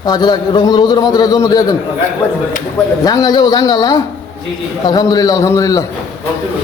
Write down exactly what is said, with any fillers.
আচ্ছা রোজের মাত্রার জন্য দিয়ে দেন জাঙ্গা যাবো জাঙ্গাল না আলহামদুলিল্লাহ আলহামদুলিল্লাহ